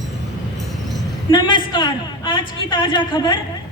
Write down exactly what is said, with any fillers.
नमस्कार, आज की ताजा खबर